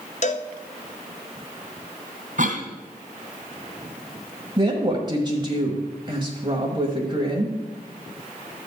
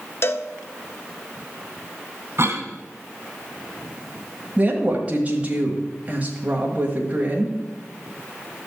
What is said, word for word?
Then what did you do? Asked Rob with a grin.